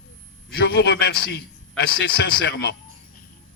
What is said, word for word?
Je vous remercie assez sincèrement.